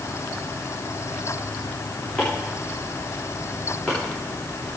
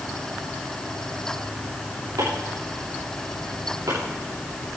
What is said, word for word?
(no speech)